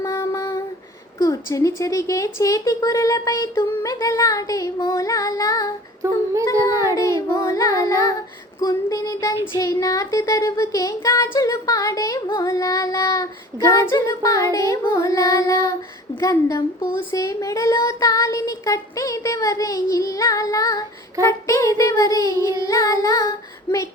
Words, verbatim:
మామ కూర్చొని చెరిగే చేతి కూరలపై తుమ్మెదలాడే ఓలాలా తుమ్మెదలాడే ఓలాలా కుందిని దంచే నాటి తరువుకే గాజులు పాడే ఓలాలా గాజులు పాడే ఓలాలా గంధం పూసే మెడలో తాలిని కట్టేదెవరే ఇల్లాలా కట్టేదెవరే ఇల్లాలా